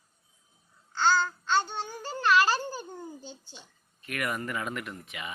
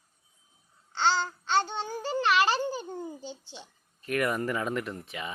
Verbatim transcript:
அது வந்து நடந்துட்டு இருந்துச்சு. கீழே வந்து நடந்துட்டு இருந்துச்சா?